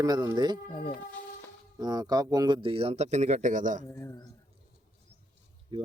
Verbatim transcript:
మీద ఉంది, కాపు పొంగుద్ది. ఇదంతా పిండి కట్టే కదా.